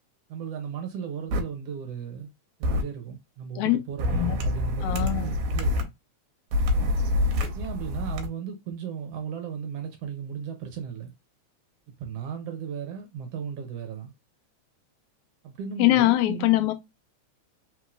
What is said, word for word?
நம்மளுக்கு அந்த மனசுல ஓரத்துல வந்து ஒரு இருந்துட்டே இருக்கும். நம்ம கண் விட்டு போறோமே அப்படிங்கிற ஆ. மாரி இருக்கும். ஏன் அப்டின்னா, அவங்க வந்து கொஞ்சம் அவங்களால வந்து மேனேஜ் பண்ணிக்க முடிஞ்சா பிரச்சனை இல்ல. இப்ப நான்றது வேற, மத்தவங்கன்றது வேற தான். ஏன்னா, அப்டின்னும்போது இப்ப நம்ம